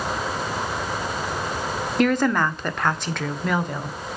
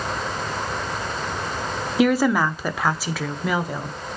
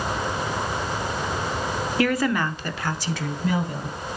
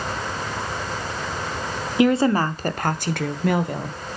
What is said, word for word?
Here is a map that Patsy drew of Millville.